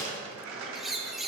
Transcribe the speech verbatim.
(no speech)